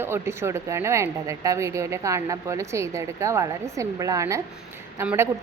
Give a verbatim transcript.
ഒട്ടിച്ചു കൊടുക്കുകയാണ് വേണ്ടത് കേട്ടോ. വീഡിയോയിൽ കാണുന്ന പോലെ ചെയ്തെടുക്കുക. വളരെ സിമ്പിളാണ്. നമ്മുടെ